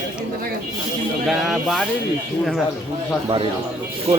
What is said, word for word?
বাড়ির বাড়ির